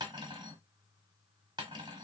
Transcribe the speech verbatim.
(no speech)